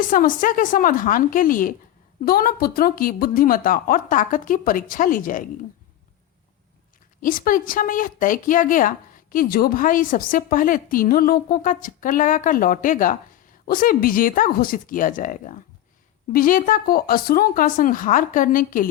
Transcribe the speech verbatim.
इस समस्या के समाधान के लिए दोनों पुत्रों की बुद्धिमत्ता और ताकत की परीक्षा ली जाएगी। इस परीक्षा में यह तय किया गया कि जो भाई सबसे पहले तीनों लोकों का चक्कर लगाकर लौटेगा उसे विजेता घोषित किया जाएगा। विजेता को असुरों का संहार करने के लिए